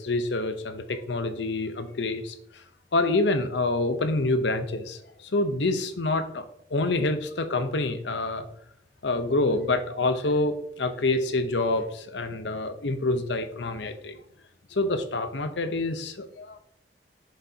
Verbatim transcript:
research and the technology upgrades, or even uh, opening new branches. So this not only helps the company uh, uh, grow, but also uh, creates a jobs and uh, improves the economy, I think. So the stock market is